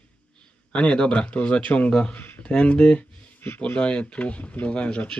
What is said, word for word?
A nie, dobra, to zaciąga tędy i podaje tu do węża.